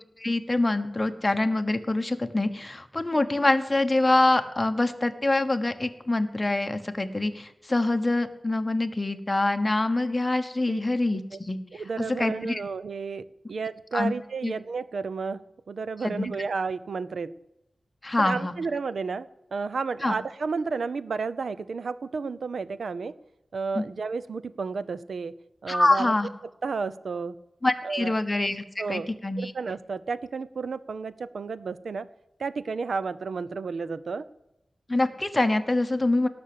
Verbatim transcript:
वगैरे इतर मंत्रोच्चारण वगैरे करू शकत नाही. पण मोठी माणसं जेव्हा अ, बसतात तेव्हा बघा एक मंत्र आहे असं काहीतरी सहज नवन घेता नाम घ्या श्री हरीचे असं उदरभरण काहीतरी हो हे यत्वारिते अगदी यज्ञ कर्म उदरभरण होय हा एक मंत्र आहे. पण हां, हां. आमच्या घरामध्ये ना अ, हा म्हटलं हां. आता हा मंत्र ना मी बऱ्याचदा ऐकते आणि हा कुठं म्हणतो माहिती आहे का आम्ही? अ, हं. ज्यावेळेस मोठी पंगत असते, अ, हां, गावात एक हां. सप्ताह असतो, अ, मंदिर वगैरे अशा काही हो, ठिकाणी. कीर्तन असतं. त्या ठिकाणी पूर्ण पंगतच्या पंगत बसते ना, त्या ठिकाणी हा मात्र मंत्र बोललं जातं. नक्कीच आणि आता जसं तुम्ही म्हण